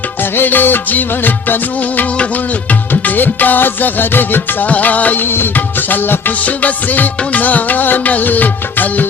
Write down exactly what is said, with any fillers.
अगले जीवन कनून बेका जहर हिचाई शल खुश वसे उनानल।